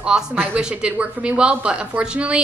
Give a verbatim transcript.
awesome. I wish it did work for me well, but unfortunately